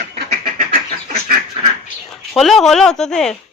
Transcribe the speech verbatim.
হলো হলো তোদের